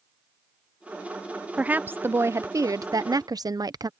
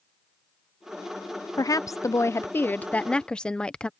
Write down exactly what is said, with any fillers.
Perhaps the boy had feared that Nackerson might come